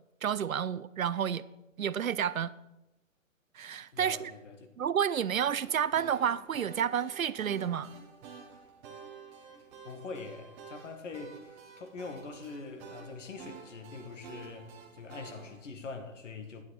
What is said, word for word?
朝九晚五，然后也也不太加班。但是了解了解。如果你们要是加班的话，会有加班费之类的吗？不会耶，加班费，因为我们都是呃这个薪水制，并不是这个按小时计算的，所以就